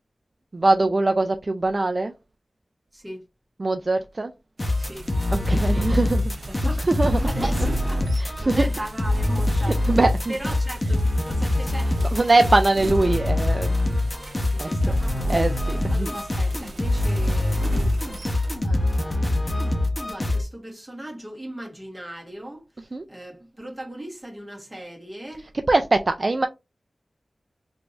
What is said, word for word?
Vado con la cosa più banale? Sì, Mozart? sì. Ok. Adesso non è banale Mozart, Beh, però certo nel settecento. non è banale lui, è... Questo. Eh sì. No, aspetta, invece eh, guarda, questo personaggio immaginario, Mhm. eh, protagonista di una serie. Che poi aspetta, è imma-